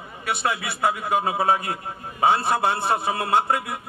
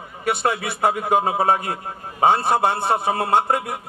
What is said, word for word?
त्यसलाई विस्थापित गर्नको लागि भान्सा भान्सासम्म मात्रै